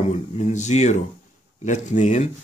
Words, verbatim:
من زيرو لاثنين